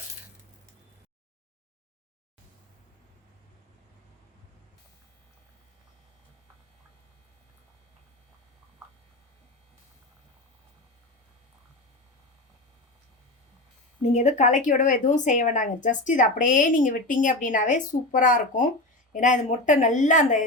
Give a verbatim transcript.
நீங்கள் எதுவும் கலக்கி விடவோ எதுவும் செய்ய வேண்டாங்க. ஜஸ்ட் இது அப்படியே நீங்கள் விட்டீங்க அப்படின்னாவே சூப்பராக இருக்கும். ஏன்னா இந்த முட்டை நல்லா அந்த